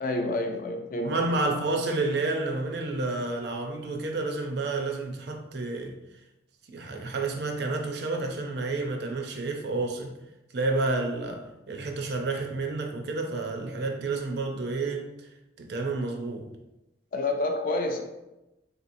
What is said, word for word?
ايوه ايوه ايوه فهمت. كمان مع الفواصل اللي هي اللي ما بين ال- العواميد وكده، لازم بقى لازم تحط في ح- حاجة اسمها كانات وشبك عشان ما ايه ما تعملش ايه فواصل. تلاقي بقى ال- الحيطة شرخت منك وكده، فالحاجات دي لازم برضو ايه تتعمل مظبوط. ايوه طب كويس.